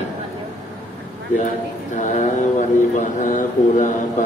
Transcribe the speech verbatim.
ยะถาวริวหาปุรา